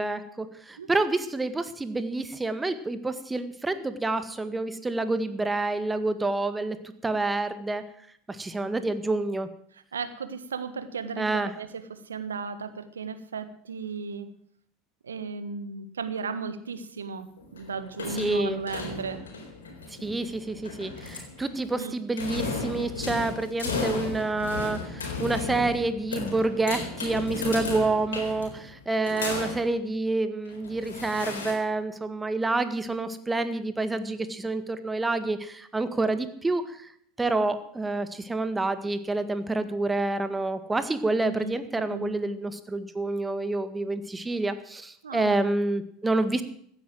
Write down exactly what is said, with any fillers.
ecco. Però ho visto dei posti bellissimi, a me il p i posti al freddo piacciono, abbiamo visto il lago di Braies, il lago Tovel, è tutta verde, ma ci siamo andati a giugno. Ecco, ti stavo per chiedere Eh. quale mese fossi andata, perché in effetti, ehm, cambierà moltissimo da giugno a Sì. novembre. Sì, sì, sì, sì, sì. Tutti i posti bellissimi, c'è praticamente un una serie di borghetti a misura d'uomo, ehm, una serie di mhmm, di riserve, insomma i laghi sono splendidi, i paesaggi che ci sono intorno ai laghi ancora di più, però, ehm, ci siamo andati che le temperature erano quasi quelle praticamente erano quelle del nostro giugno. Io vivo in Sicilia, Ah. ehm, non ho vis